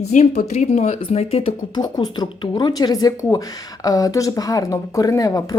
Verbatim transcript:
Їм потрібно знайти таку пухку структуру, через яку дуже гарно коренева